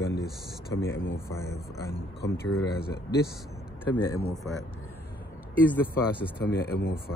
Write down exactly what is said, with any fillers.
on this Tamiya M O five and come to realize that this Tamiya M O five is the fastest Tamiya M O five